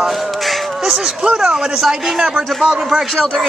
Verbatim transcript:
This is Pluto and his I D number to Baldwin Park Shelter.